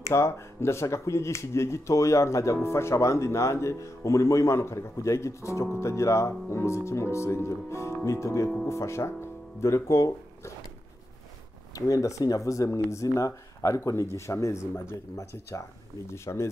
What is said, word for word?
ndashaka kunyigisha igihe gitoya nkajya gufasha abandi nanjye umurimo w'Imana ukareka kujya igitutsi cyo kutagira umuziki mu rusengero. Niteguye kugufasha, dore ko wenda sinyavuze mu izina ariko nigisha amezi make cyane, nigisha amezi